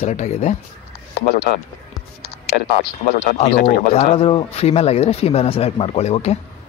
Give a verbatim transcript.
Select ಆಗಿದೆ. ಅದು ಯಾರಾದರೂ ಫೀಮೇಲ್ ಆಗಿದ್ರೆ ಫೀಮೇಲ್ನ ಸೆಲೆಕ್ಟ್ ಮಾಡ್ಕೊಳ್ಳಿ. ಓಕೆ.